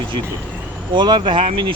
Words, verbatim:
Olar da həmin